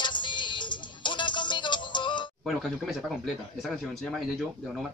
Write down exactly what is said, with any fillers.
Bueno, canción que me sepa completa. Esta canción se llama Ella y Yo, de Don Omar.